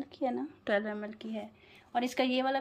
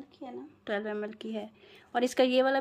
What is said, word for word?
की है ना, ट्वेल्व एम एल की है। और इसका ये वाला